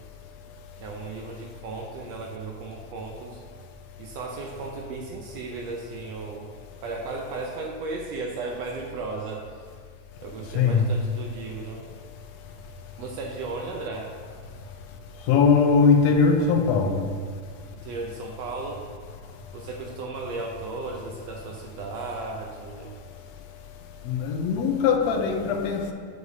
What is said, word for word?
É um livro de contos, né? Um livro como contos. E são assim uns contos bem sensíveis, assim, ou, parece, parece quase poesia, sabe? Mais em prosa. Eu gostei Sim. bastante do livro. Você é de onde, André? Sou do interior de São Paulo. Interior de São Paulo. Você costuma ler autores assim, da sua cidade? Nunca parei para pensar